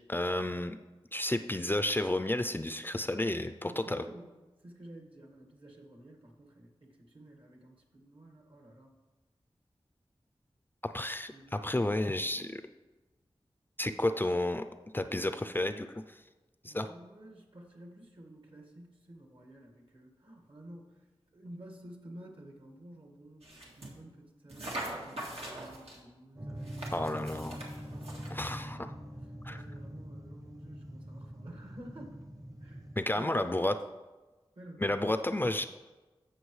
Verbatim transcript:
Euh, Tu sais, pizza chèvre miel, c'est du sucré salé et pourtant t'as... Ouais, c'est ce que j'allais te dire. La pizza chèvre miel, par contre, elle est exceptionnelle. Avec un petit peu de noix, là. Oh là là. Après, C'est après ouais, je- c'est quoi ton ta pizza préférée du coup? C'est ça? Euh, je partirais plus sur une classique, tu sais, une royale avec euh, ah non, une basse sauce tomate avec un bon jambon, une bonne petite salade de carottes, tomates, euh, mozzarella, Oh là là. parmesan. Ah, j'ai vraiment, euh, oh mon Dieu, je commence à avoir faim là. Mais carrément la burrata. Ouais, la Mais la burrata, burrata, moi, je-